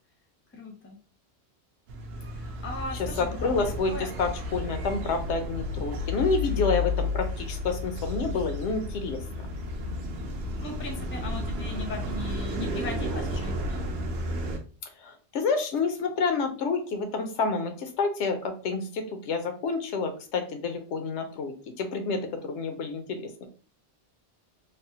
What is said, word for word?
Круто. А, Сейчас слушай, открыла свой тестаж школьный, а там, правда, одни тройки. Ну, не видела я в этом практического смысла, мне было неинтересно. ну, в принципе, оно тебе не, во- не, не пригодилось в жизни? Ты знаешь, несмотря на тройки в этом самом аттестате, как-то институт я закончила, кстати, далеко не на тройке, те предметы, которые мне были интересны.